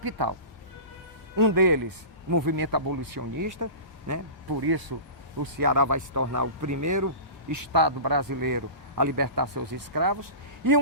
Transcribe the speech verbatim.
capital. Um deles, movimento abolicionista, né? Por isso o Ceará vai se tornar o primeiro estado brasileiro a libertar seus escravos. E um